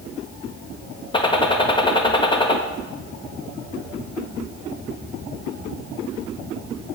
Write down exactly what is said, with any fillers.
(no speech)